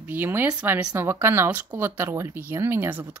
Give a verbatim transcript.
Любимые, с вами снова канал Школа Таро Альвиен. Меня зовут